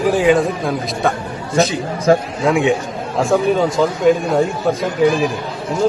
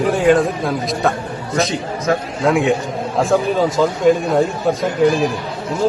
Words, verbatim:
ಹೇಳೋದಕ್ಕೆ ನನಗೆ ಇಷ್ಟ, ಖುಷಿ. ನನಗೆ ಅಸೆಂಬ್ಲಿಲಿ ಒಂದು ಸ್ವಲ್ಪ ಹೇಳಿದ್ದೀನಿ, ಐದು ಪರ್ಸೆಂಟ್ ಹೇಳಿದ್ದೀನಿ. ಇನ್ನೂ